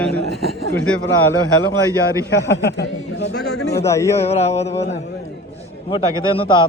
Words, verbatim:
ਕੁੜੀ ਦੇ ਭਰਾ ਲੋ ਹੈਲੋ ਮਲਾਈ ਜਾ ਰਹੀ ਆ ਵਧਾਈ ਹੋਵੇ ਭਰਾ ਬਹੁਤ ਬਹੁਤ ਮੋਟਾ ਕਿਤੇ ਉਹਨੂੰ ਤਾਰ